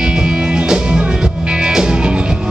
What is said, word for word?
(no speech)